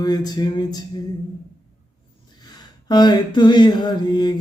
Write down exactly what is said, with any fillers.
হয়েছে মিছে, আয় তুই হারিয়ে